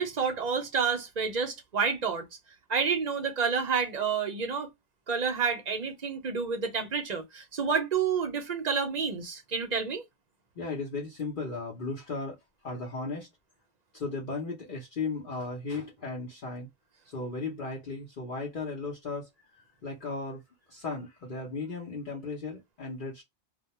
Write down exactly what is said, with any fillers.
thought all stars were just white dots. I didn't know the color had, uh, you know, color had anything to do with the temperature. So, what do different color means? Can you tell me? Yeah, it is very simple. Uh, blue star are the honest, so they burn with extreme uh, heat and shine, so very brightly. So white or yellow stars, like our sun, they are medium in temperature, and red